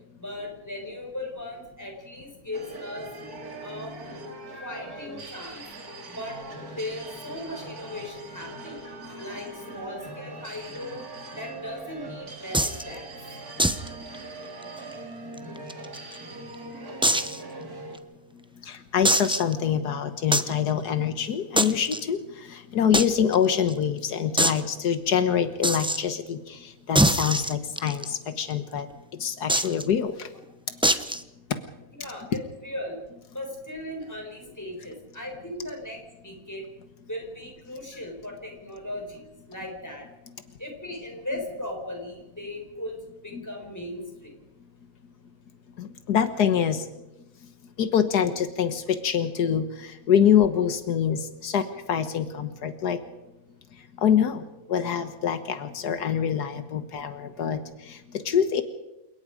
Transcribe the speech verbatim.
but renewable ones at least gives us a fighting chance. But there's so much innovation happening, like small scale hydro that doesn't need many tanks. I saw something about you know tidal energy and ocean too. You know, using ocean waves and tides to generate electricity. That sounds like science fiction, but it's actually real. Yeah, it's real, but still in early stages. I think the next decade will be crucial for technologies like that. If we invest properly, they could become mainstream. That thing is, people tend to think switching to renewables means sacrificing comfort. Like, oh no, we'll have blackouts or unreliable power. But the truth is,